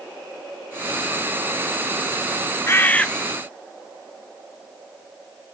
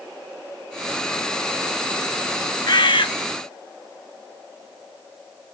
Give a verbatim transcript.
(no speech)